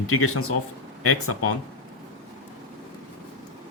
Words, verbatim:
integrations of x upon